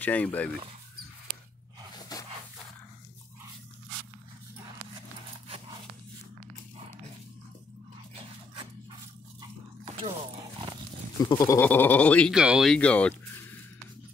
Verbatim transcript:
chain, baby. Oh, he go, he going.